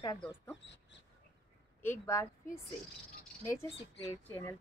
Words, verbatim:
नमस्कार दोस्तों, एक बार फिर से नेचर सीक्रेट चैनल